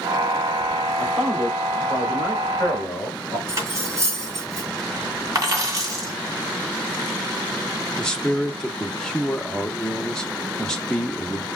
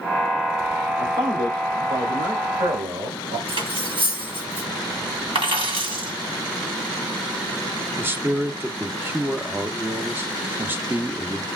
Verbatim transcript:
I found it by the nice parallel. Oh. The spirit that will cure our ills must be in the